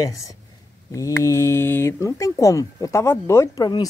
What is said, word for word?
E não tem como. Eu tava doido pra mim